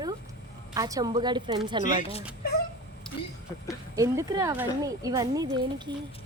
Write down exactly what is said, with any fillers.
ఆ చంబుగాడి ఫ్రెండ్స్ అన్నమాట. ఎందుకురా అవన్నీ? ఇవన్నీ దేనికి?